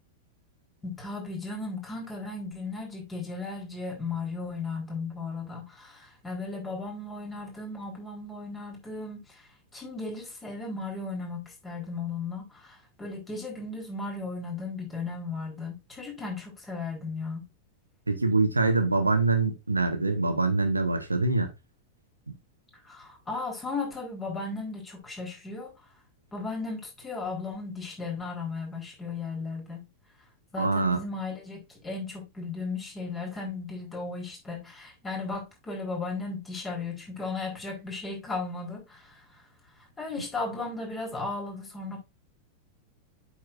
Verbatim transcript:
Tabii canım kanka, ben günlerce gecelerce Mario oynardım bu arada. Ya böyle babamla oynardım, ablamla oynardım. Kim gelirse eve Mario oynamak isterdim onunla. Böyle gece gündüz Mario oynadığım bir dönem vardı. Çocukken çok severdim ya. Peki bu hikayede babaannen nerede? Babaannenle başladın ya. Aa, sonra tabii babaannem de çok şaşırıyor. Babaannem tutuyor ablamın dişlerini aramaya başlıyor yerlerde. Zaten Aa, bizim ailecek en çok güldüğümüz şeylerden biri de o işte. Yani baktık böyle babaannem diş arıyor. Çünkü ona yapacak bir şey kalmadı. Öyle işte ablam da biraz ağladı sonra